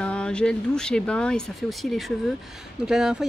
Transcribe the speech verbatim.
Un gel douche et bain et ça fait aussi les cheveux. Donc la dernière fois